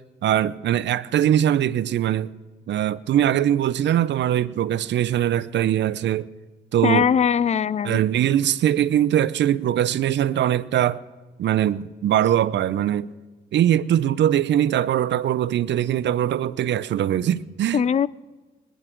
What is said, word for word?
আর মানে একটা জিনিস আমি দেখেছি মানে আহ, তুমি আগের দিন বলছিলে না তোমার ওই প্রোক্রাস্টিনেশনের একটা ইয়ে আছে, তো হ্যাঁ, হ্যাঁ, হ্যাঁ, হ্যাঁ। রিলস থেকে কিন্তু অ্যাকচুয়ালি প্রোক্রাস্টিনেশনটা অনেকটা মানে বাড়োয়া পায়, মানে এই একটু দুটো দেখে নি তারপর ওটা করবো, তিনটে দেখে নি তারপর ওটা করতে গিয়ে একশোটা হয়েছে। হুম।